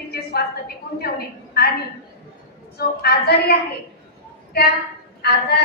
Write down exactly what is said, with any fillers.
स्वास्थ्य टिकून ठेवणे आणि जो आजारी आहे त्या आजार